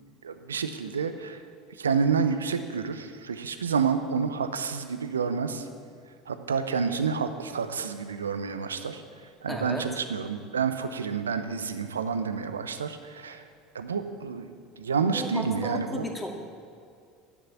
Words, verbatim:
bir şekilde kendinden yüksek görür ve hiçbir zaman onu haksız gibi görmez. Hatta kendisini haksız gibi görmeye başlar. Yani evet. Ben çalışmıyorum, ben fakirim, ben eziyim falan demeye başlar. E bu yanlış değil mi yani? Haklı bir toplum.